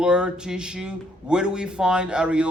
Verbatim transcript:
tissue. Where do we find areola?